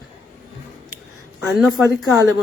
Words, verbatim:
Enough of the call them